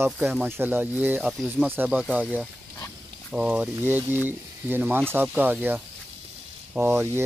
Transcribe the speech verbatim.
आपका है माशाल्लाह। ये आपकी उज़मा साहिबा का आ गया और ये जी ये नुमान साहब का आ गया और ये